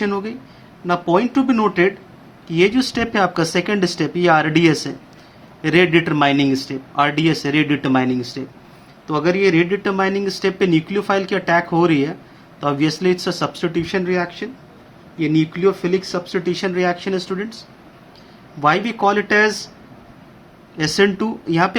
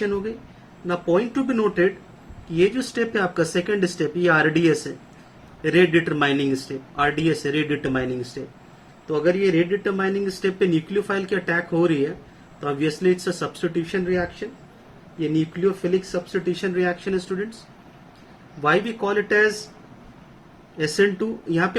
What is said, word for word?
हो गई ना। पॉइंट टू बी नोटेड, ये जो स्टेप है आपका सेकंड स्टेप, ये आरडीएस है, रेट डिटरमाइनिंग स्टेप। आरडीएस है रेट डिटरमाइनिंग स्टेप। तो अगर ये रेट डिटरमाइनिंग स्टेप पे न्यूक्लियोफाइल की अटैक हो रही है तो obviously it's a substitution reaction. ये न्यूक्लियोफिलिक सब्स्टिट्यूशन रिएक्शन है students. Why we call it as S N to. यहाँ पे